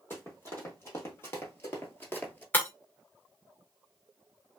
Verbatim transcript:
(no speech)